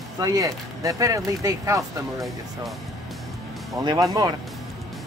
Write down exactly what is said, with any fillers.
So yeah, apparently they housed them already, so only one more.